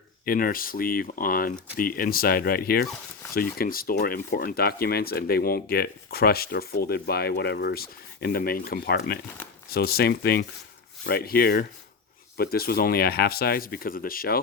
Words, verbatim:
inner sleeve on the inside right here, so you can store important documents and they won't get crushed or folded by whatever's in the main compartment. So same thing right here, but this was only a half size because of the shelf.